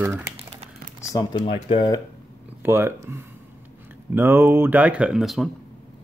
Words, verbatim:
or something like that. But no die cut in this one.